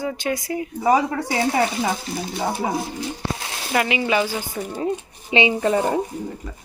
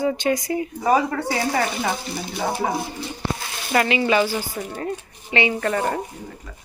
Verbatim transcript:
వచ్చేసి బ్లౌజ్ కూడా same pattern వస్తుంది, బ్లౌజ్ రన్నింగ్ బ్లౌజ్ వస్తుంది, ప్లెయిన్ కలర్.